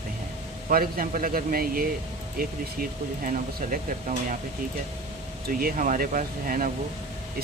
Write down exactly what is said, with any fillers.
हैं। For example अगर मैं ये एक रिसीट को जो है ना वो सेलेक्ट करता हूँ यहाँ पे, ठीक है, तो ये हमारे पास जो है ना वो